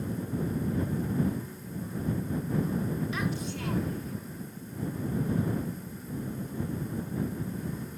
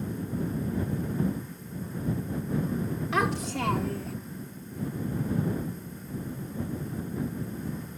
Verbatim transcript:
Upsell.